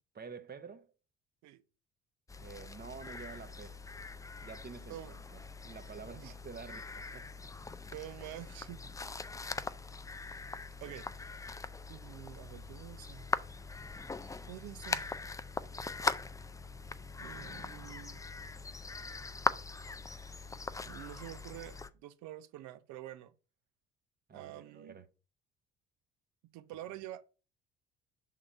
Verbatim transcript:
P de Pedro. Sí. Eh, no, no lleva la P. Ya tienes el... No. La palabra que te da risa. No manches. Ok. Podría ser. No se me ocurre dos palabras con A, pero bueno. A um, ver, a ver. Tu palabra lleva